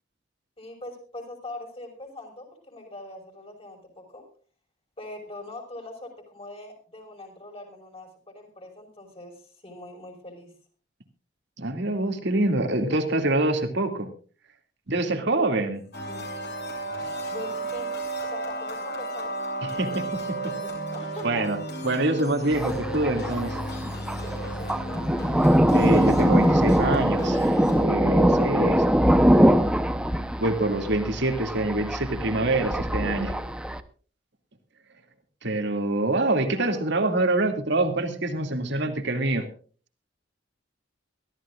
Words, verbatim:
Sí, pues, pues hasta ahora estoy empezando porque me gradué hace relativamente poco, pero no, tuve la suerte como de, de una enrolarme en una super empresa, entonces sí, muy, muy feliz. Ah, mira vos, qué lindo. Eh, Tú estás graduado hace poco. Debe ser joven. Veinticinco, o sea, tampoco es tan joven. Bueno, bueno, yo soy más viejo que tú, entonces. Yo, te- yo tengo veintiséis años. Sí, voy por los veintisiete este año, veintisiete primaveras este año. Pero, wow, ¿y qué tal es tu trabajo? Ahora, ahora, tu trabajo parece que es más emocionante que el mío.